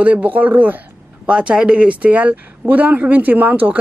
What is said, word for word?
boqol ruux waa tahay dhageystayaal guudaan xubintii maanta oo